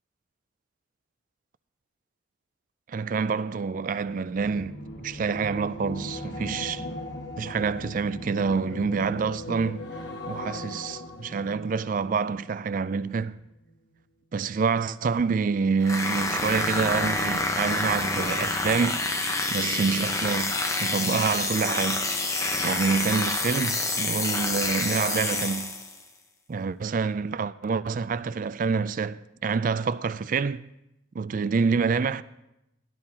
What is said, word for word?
انا كمان برضو قاعد ملان، مش لاقي حاجه اعملها خالص. مفيش مفيش حاجه بتتعمل كده، واليوم بيعدي اصلا وحاسس مش عارف، الأيام كلها شبه بعض ومش لاقي حاجه اعملها. بس في واحد صاحبي من شويه كده قال لي تعالى نلعب افلام، بس مش افلام، نطبقها على كل حاجه. يعني كان الفيلم نقول نلعب لعبه تانية. يعني مثلا أو مثلا حتى في الافلام نفسها، يعني انت هتفكر في فيلم وتدين ليه ملامح